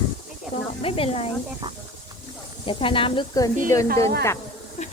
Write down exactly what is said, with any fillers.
ไม่เจ็บเนาะไม่เป็นไรแต่ถ้าน้ำลึกเกินที่เดินเดินจับ